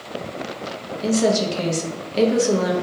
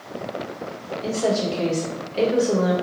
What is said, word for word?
In such a case, a P S O L